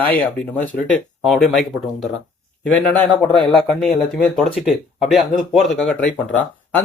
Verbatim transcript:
நாயை அப்படின்ற மாதிரி சொல்லிட்டு அவன் அப்படியே மயக்கப்பட்டு வந்துடுறான். இவன் என்னன்னா என்ன பண்றான், எல்லா கண்ணையும் எல்லாத்தையுமே தொடச்சிட்டு அப்படியே அங்கிருந்து போறதுக்காக ட்ரை பண்றான்.